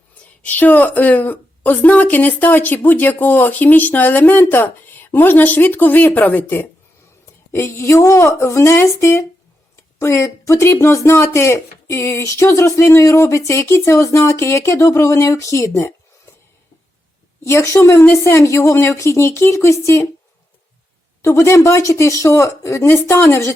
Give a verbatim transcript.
що е, ознаки нестачі будь-якого хімічного елемента можна швидко виправити. Його внести потрібно знати, що з рослиною робиться, які це ознаки, яке добриво необхідне. Якщо ми внесемо його в необхідній кількості, то будемо бачити, що не стане вже